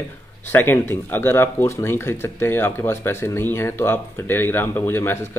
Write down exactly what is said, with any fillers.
second thing, अगर आप course नहीं खरीद सकते हैं, आपके पास पैसे नहीं हैं, तो आप टेलीग्राम पे मुझे मैसेज